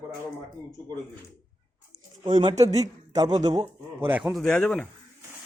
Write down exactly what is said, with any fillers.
আরো মাটি উঁচু করে দেব, ওই মাটিটা দিক তারপর দেবো, পরে এখন তো দেওয়া যাবে না।